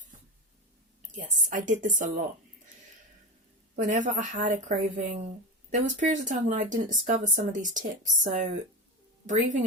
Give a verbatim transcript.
Yes, I did this a lot. Whenever I had a craving, there was periods of time when I didn't discover some of these tips. So breathing